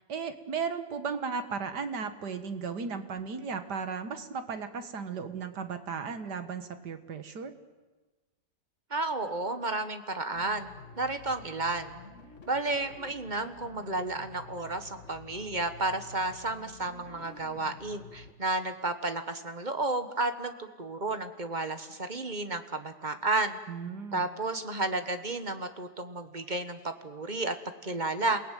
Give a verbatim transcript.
Eh, meron po bang mga paraan na pwedeng gawin ng pamilya para mas mapalakas ang loob ng kabataan laban sa peer pressure? Ah, oo, maraming paraan. Narito ang ilan. Bale, mainam kung maglalaan ng oras ang pamilya para sa sama-samang mga gawain na nagpapalakas ng loob at nagtuturo ng tiwala sa sarili ng kabataan. Hmm. Tapos, mahalaga din na matutong magbigay ng papuri at pagkilala